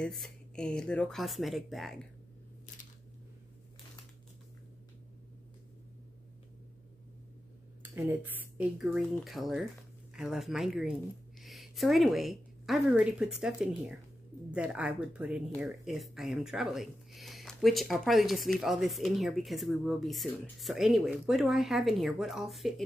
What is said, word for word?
is a little cosmetic bag. And it's a green color. I love my green. So anyway, I've already put stuff in here that I would put in here if I am traveling, which I'll probably just leave all this in here because we will be soon. So anyway, what do I have in here? What all fit in